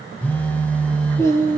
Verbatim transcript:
(no speech)